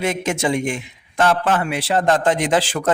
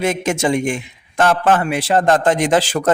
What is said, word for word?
ਵੇਖ ਕੇ ਚਲੀਏ ਤਾਂ ਆਪਾਂ ਹਮੇਸ਼ਾ ਦਾਤਾ ਜੀ ਦਾ ਸ਼ੁਕਰ